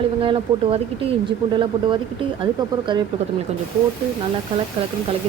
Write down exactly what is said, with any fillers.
வெங்காயம்லாம் போட்டு வதக்கிட்டு இஞ்சி பூண்டெல்லாம் போட்டு வதக்கிட்டு அதுக்கப்புறம் கருவேப்பிலை கொத்தமல்லி கொஞ்சம் போட்டு நல்லா கலக்கு கலக்குன்னு கலக்கி